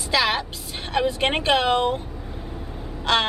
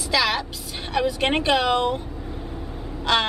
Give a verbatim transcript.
steps. I was gonna go